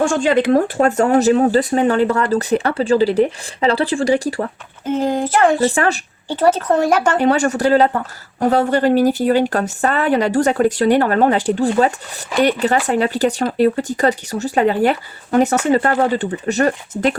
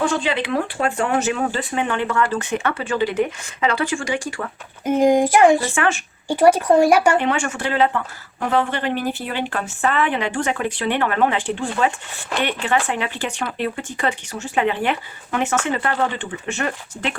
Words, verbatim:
Aujourd'hui avec mon trois ans, j'ai mon deux semaines dans les bras, donc c'est un peu dur de l'aider. Alors toi tu voudrais qui toi? Le singe. Le singe? Et toi tu crois le lapin? Et moi je voudrais le lapin. On va ouvrir une mini figurine comme ça, il y en a douze à collectionner, normalement on a acheté douze boîtes. Et grâce à une application et aux petits codes qui sont juste là derrière, on est censé ne pas avoir de double. Je décolle.